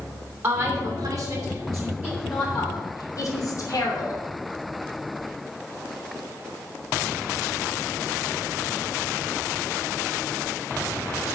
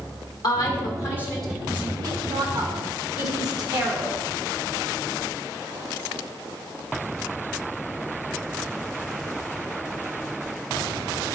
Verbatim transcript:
I have a punishment which you think not of. It is terrible.